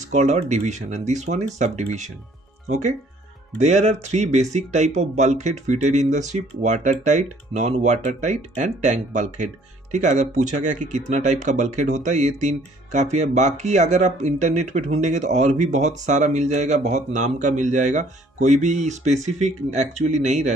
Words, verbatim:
It's called our division, and this one is subdivision. Okay. There are three basic type of bulkhead fitted in the ship: watertight, non-watertight and tank bulkhead. ठीक है, अगर पूछा गया कि कितना type का bulkhead होता है, ये तीन काफ़ी है। बाकी अगर आप इंटरनेट पे ढूंढेंगे तो और भी बहुत सारा मिल जाएगा, बहुत नाम का मिल जाएगा, कोई भी स्पेसिफिक एक्चुअली नहीं रहता।